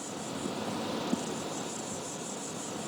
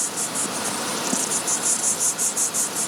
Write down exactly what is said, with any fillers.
(no speech)